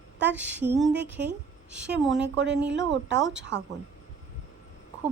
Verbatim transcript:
তার শিং দেখেই সে মনে করে নিল ওটাও ছাগল। খুব